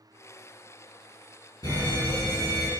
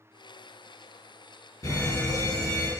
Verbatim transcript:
(no speech)